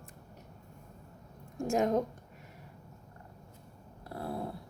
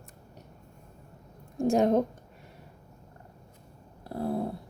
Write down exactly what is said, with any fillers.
যাই হোক